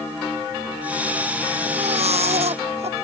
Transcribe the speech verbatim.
(no speech)